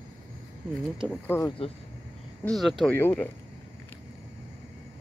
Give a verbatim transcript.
What type of car is this? This is a Toyota.